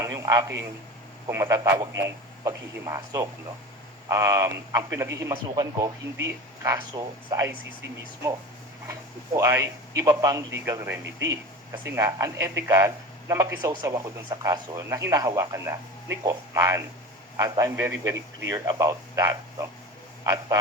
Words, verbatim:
yung aking, kung matatawag mong paghihimasok, no? Um, ang pinaghihimasukan ko, hindi kaso sa I C C mismo. Ito ay iba pang legal remedy. Kasi nga, unethical na makisawsaw ako dun sa kaso na hinahawakan na ni Kaufman. At I'm very, very clear about that, no? At uh,